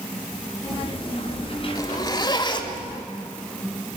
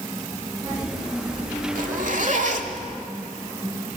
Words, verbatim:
(no speech)